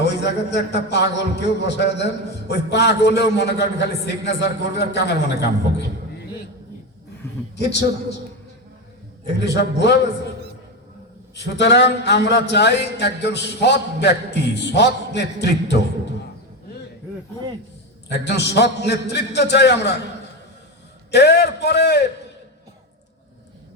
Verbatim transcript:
ওই জায়গাতে একটা পাগলকেও বসায় দেন, ওই পাগলেও মনে করেন খালি সিগনেচার করবে আর কামের মনে কাম করবে, কিচ্ছু না, এগুলি সব ভুয়া গেছে। সুতরাং আমরা চাই একজন সৎ ব্যক্তি, সৎ নেতৃত্ব, একজন সৎ নেতৃত্ব চাই আমরা। এরপরে